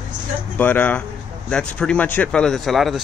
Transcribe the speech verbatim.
But uh, that's pretty much it, fellas. It's a lot of the